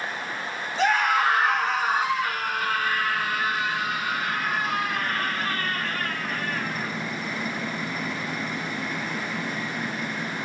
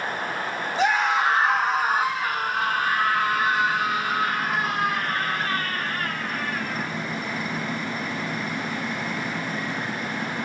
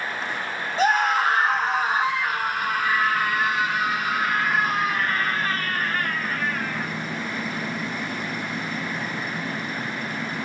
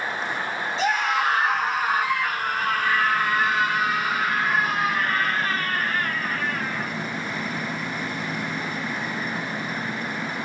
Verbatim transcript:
(no speech)